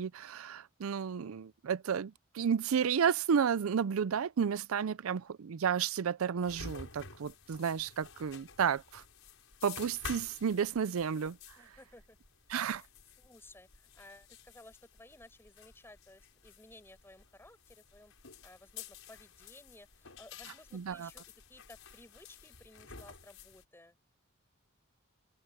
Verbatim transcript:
Ну, это интересно з наблюдать, но местами прям хо я аж себя торможу. Так вот, знаешь, как, э, так, попустись с небес на землю. Слушай, э, ты сказала, что твои начали замечать, то есть изменения в твоем характере, в твоем, э, возможно, поведении. Э, возможно, ты Да. еще и какие-то привычки принесла с работы.